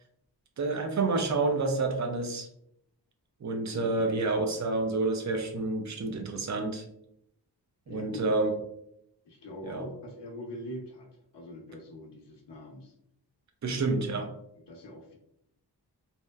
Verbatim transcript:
Da einfach mal schauen, was da dran ist und äh, wie er aussah und so. Das wäre schon bestimmt interessant. Ich Und glaube, ähm, ich glaube auch, ja, dass er wohl gelebt hat, also eine Person dieses Namens. bestimmt, ja. Und dass er auch